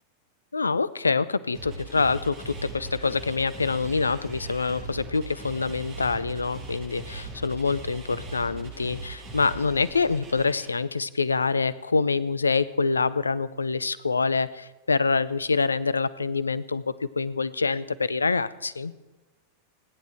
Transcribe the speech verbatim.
Ah, okay, ho capito che tra l'altro tutte queste cose che mi hai appena nominato mi sembrano cose più che fondamentali, no, quindi sono molto importanti. Ma non è che mi potresti anche spiegare come i musei collaborano con le scuole per riuscire a rendere l'apprendimento un po' più coinvolgente per i ragazzi?